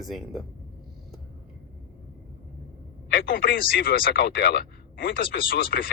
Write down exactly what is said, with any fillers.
Fazenda. É compreensível essa cautela. Muitas pessoas preferem